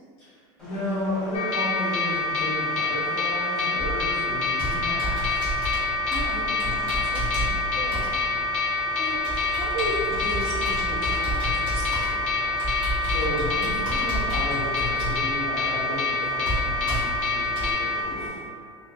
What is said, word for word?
No, other pollinators include butterflies, birds, and even gnats. Oh, that's really cool. Well, how do bees even pollinate their seed? So bees clean up hives with bacteria that have been living there for hundreds of years.